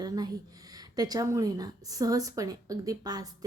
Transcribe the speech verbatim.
नाही. त्याच्यामुळे ना सहजपणे अगदी पाच ते